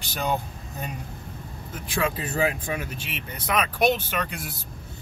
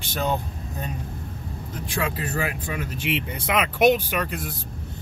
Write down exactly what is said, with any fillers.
So, and the truck is right in front of the Jeep. It's not a cold start because it's